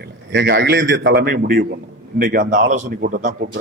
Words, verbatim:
எங்க அகில இந்திய தலைமை முடிவு பண்ணும். இன்னைக்கு அந்த ஆலோசனை கூட்டம் தான் கூப்பிட்டு